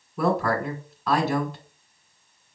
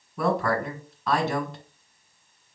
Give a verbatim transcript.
Well, partner, I don't.